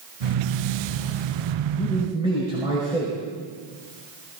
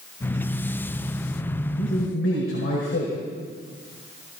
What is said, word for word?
Lead me to my fate.